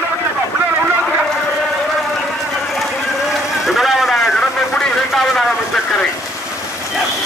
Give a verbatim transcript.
முதலாவதாக கடம்பக்குடி, இரண்டாவதாக முச்சக்கரை.